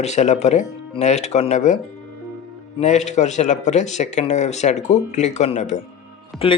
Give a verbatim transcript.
कर सारा पर नेक्स्ट करने नेक्स्ट कर सारा पर सेकेंड वेबसाइट को क्लिक करने क्लिक